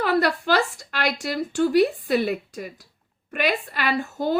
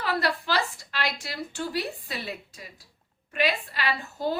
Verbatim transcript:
On the first item to be selected, press and hold